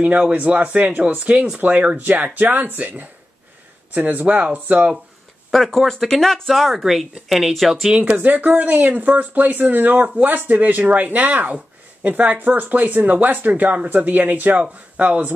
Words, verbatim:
we know is Los Angeles Kings player Jack Johnson as well. So, but of course, the Canucks are a great N H L team because they're currently in first place in the Northwest Division right now. In fact, first place in the Western Conference of the N H L as well.